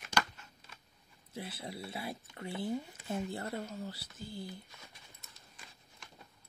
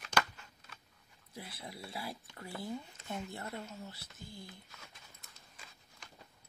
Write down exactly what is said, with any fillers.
There's a light green and the other one was the